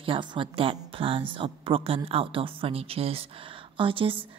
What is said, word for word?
for dead plants or broken outdoor furniture, or just